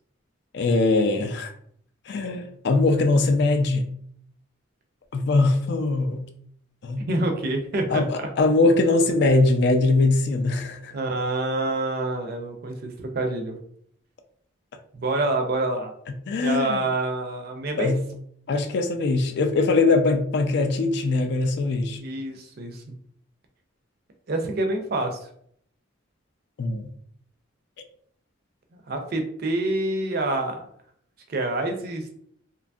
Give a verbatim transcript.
É, amor que não se mede. Vamos. Ok. Am- Amor que não se mede, mede de medicina. Ah, eu não conhecia esse trocadilho. Bora lá, bora lá. Ah, minha vez? Vai, acho que é essa vez. Eu, eu falei da pan- pancreatite, né? Agora é a sua vez. Isso, isso. Essa aqui é bem fácil. Hum. Afetei a. Acho que é AIDS